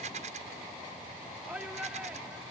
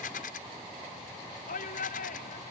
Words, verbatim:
Are you ready?